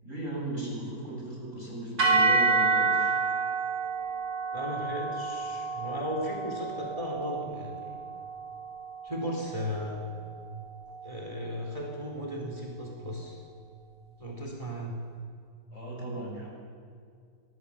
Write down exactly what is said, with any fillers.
ليه يا عم؟ لسه المفروض كنت تاخد الكورسات دي في الكلية ولا ما لحقتش؟ لا ما لحقتش، او في كورسات خدتها برضو يعني. في كورس آه، آه، خدته مودرن سي بلس بلس، لو تسمع عنه. اه طبعا يا عم.